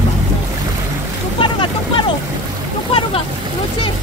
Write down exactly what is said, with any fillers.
똑바로 가, 똑바로. 똑바로 가. 그렇지.